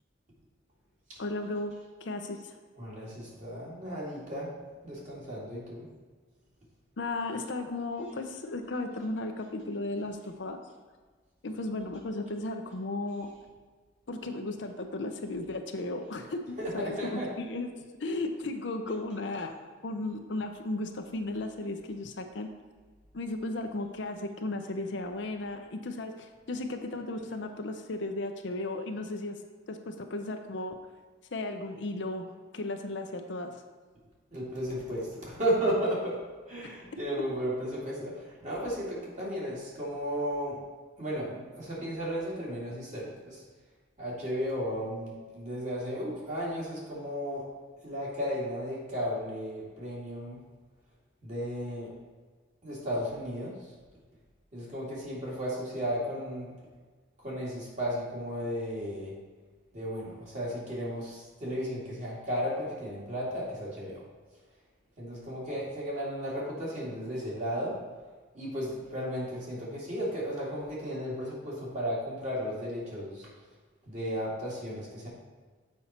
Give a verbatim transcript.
Hola, bro, ¿qué haces? Hola, si está nadita, descansando, ¿y tú? Nada, estaba como, pues, acabo de terminar el capítulo de Last of Us. Y pues bueno, me puse a pensar como, ¿por qué me gustan tanto las series de H B O? ¿Sabes? Como que es- tengo como una, un, una- un gusto afín en las series que ellos sacan. Me hizo pensar como qué hace que una serie sea buena. Y tú sabes, yo sé que a ti también te gustan harto las series de H B O y no sé si has- te has puesto a pensar como si hay algún hilo que las enlace a todas. El presupuesto. Tiene muy buen presupuesto. No, pues siento que también es como, bueno, o sea, piénsalo desde términos históricos. H B O um, desde hace uf, años es como la cadena de cable premium de, de Estados Unidos. Es como que siempre fue asociada con, con ese espacio como de, de, bueno, o sea, si queremos televisión que sea cara porque tienen plata, es H B O. Entonces como que se ganaron una reputación desde ese lado y pues realmente siento que sí, o, que, o sea, como que tienen el presupuesto para comprar los derechos de adaptaciones que sean.